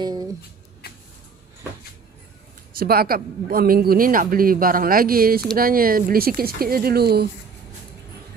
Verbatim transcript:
Sebab akak minggu ni nak beli barang lagi sebenarnya. Beli sikit-sikit je dulu.